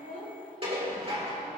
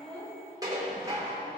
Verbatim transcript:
(no speech)